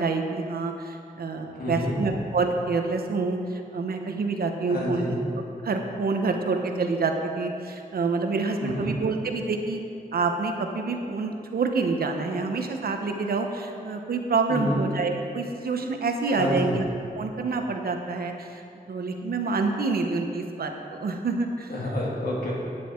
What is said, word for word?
आई कि हाँ अ, वैसे तो मैं बहुत केयरलेस हूँ अ, मैं कहीं भी जाती हूँ फ़ोन छो घर फ़ोन घर छोड़ के चली जाती थी। अ, मतलब मेरे हस्बैंड कभी बोलते भी थे कि आपने कभी भी फ़ोन छोड़ के नहीं जाना है, हमेशा साथ लेके जाओ अ, कोई प्रॉब्लम हो जाएगी, कोई सिचुएशन ऐसी आ हाँ, जाएगी हाँ। आपको फ़ोन करना पड़ जाता है। तो लेकिन मैं मानती ही नहीं थी उनकी इस बात को। अ, ओके।